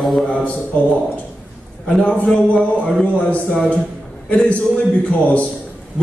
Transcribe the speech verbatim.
apps a lot. And after a while, I realized that it is only because